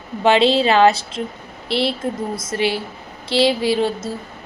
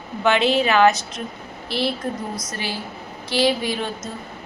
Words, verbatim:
बड़े राष्ट्र एक दूसरे के विरुद्ध